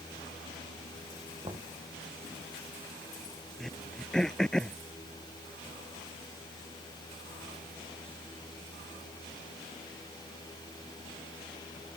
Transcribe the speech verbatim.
(no speech)